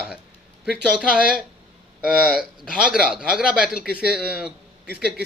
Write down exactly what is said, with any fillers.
है। फिर चौथा है घाघरा। घाघरा बैटल किसे किसके